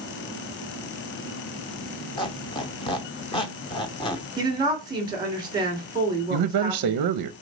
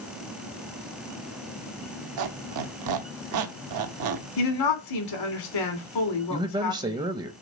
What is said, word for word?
He did not seem to understand fully what was happening. You had better say earlier.